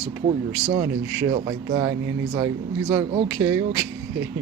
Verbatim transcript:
support your son and shit like that. And he's like, he's like, okay, okay.